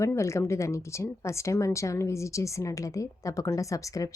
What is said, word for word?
Welcome to Dhani kitchen. First time మన channel visit చేసినట్లయితే తప్పకుండా సబ్స్క్రైబ్